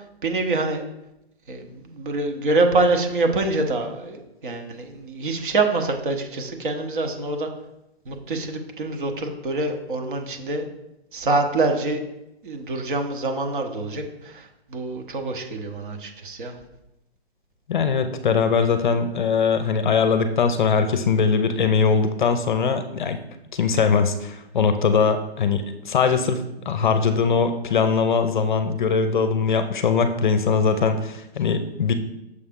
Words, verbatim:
bir nevi hani e, böyle görev paylaşımı yapınca da yani hiçbir şey yapmasak da açıkçası kendimizi aslında orada mutlu hissedip dümdüz oturup böyle orman içinde saatlerce duracağımız zamanlar da olacak. Bu çok hoş geliyor bana açıkçası ya. Yani evet, beraber zaten e, hani ayarladıktan sonra, herkesin belli bir emeği olduktan sonra yani kim sevmez. O noktada hani sadece sırf harcadığın o planlama, zaman, görev dağılımını yapmış olmak bile insana zaten hani bir